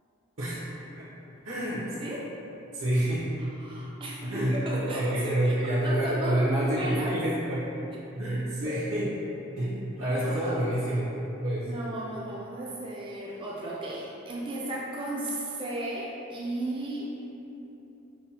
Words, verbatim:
Sí, aunque se ve que ya tuve problemas de animales, pero sí. La verdad es que estuvo buenísimo. Pues, No, vamos, vamos a hacer otro. Ok, empieza con C y